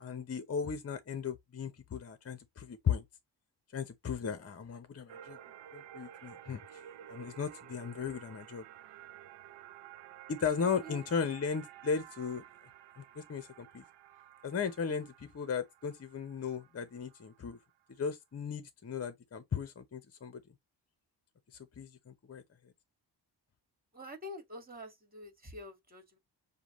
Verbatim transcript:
and they always now end up being people that are trying to prove a point, trying to prove that ah, I'm good at my job. Don't play with me. Hmm. Um, it's not today. I'm very good at my job. It has now in turn led led to. Just give me a second, please. It has now in turn led to people that don't even know that they need to improve. They just need to know that they can prove something to somebody. Okay, so please you can go right ahead. Well, I think it also has to do with fear of judgment.